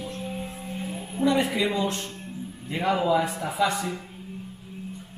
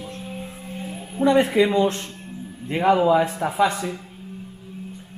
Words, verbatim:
Una vez que hemos llegado a esta fase,